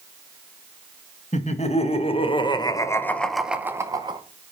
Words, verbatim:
(no speech)